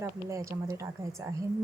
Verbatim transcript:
आपल्याला याच्यामध्ये टाकायचं आहे